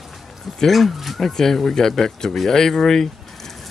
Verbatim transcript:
Okay, okay, we go back to the aviary.